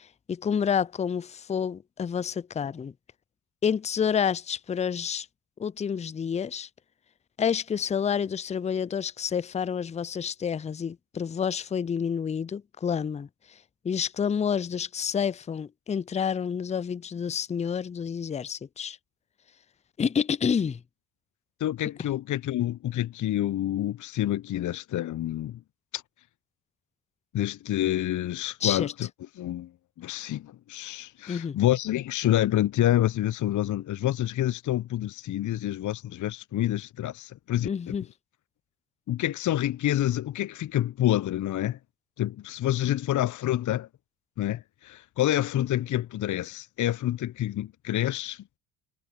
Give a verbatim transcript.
e comerá como fogo a vossa carne. Entesourastes para os últimos dias, eis que o salário dos trabalhadores que ceifaram as vossas terras e por vós foi diminuído, clama. E os clamores dos que ceifam entraram nos ouvidos do Senhor dos Exércitos. Então, o que é que eu, o que é que eu, o que é que eu percebo aqui desta, destes quatro certo. versículos? Uhum. Vós ricos chorai perante a você vê sobre vós, as vossas riquezas estão apodrecidas e as vossas vestes comidas de traça. Por exemplo, uhum. o que é que são riquezas? O que é que fica podre, não é? Se a gente for à fruta, não é? Qual é a fruta que apodrece? É a fruta que cresce